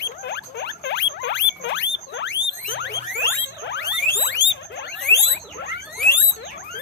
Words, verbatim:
(no speech)